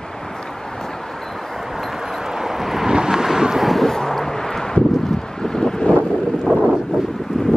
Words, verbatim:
(no speech)